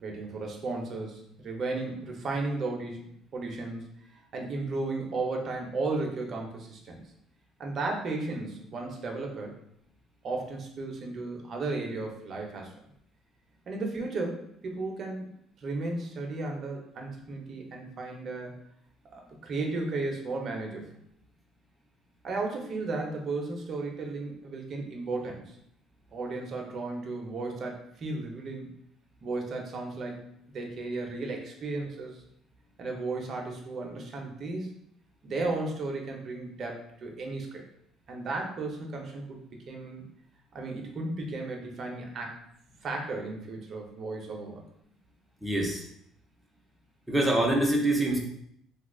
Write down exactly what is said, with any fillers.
waiting for responses, refining, refining the audi- auditions, and improving over time all require calm persistence. And that patience, once developed, often spills into other area of life as well. And in the future, people who can remain steady under uncertainty and find uh, uh, creative careers more manageable. I also feel that the person storytelling will gain importance. Audience are drawn to voice that feel revealing, voice that sounds like they carry a real experiences, and a voice artist who understand these, their own story can bring depth to any script. And that personal connection could become, I mean, it could become a defining act, factor in future of voiceover work. Yes, because the authenticity seems